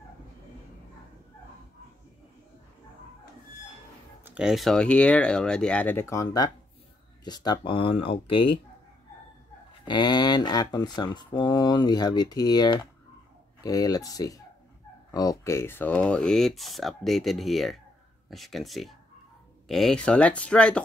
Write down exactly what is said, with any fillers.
Okay, so here I already added the contact. Just tap on OK. And act on some phone. We have it here. Okay, let's see. Okay, so it's updated here, as you can see. Okay, so let's try to